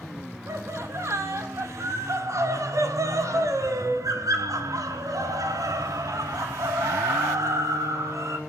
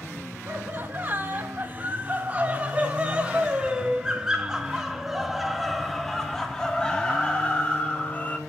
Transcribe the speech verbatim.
(no speech)